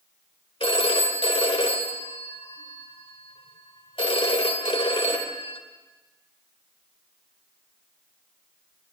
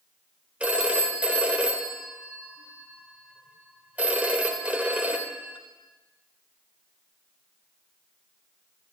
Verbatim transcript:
(no speech)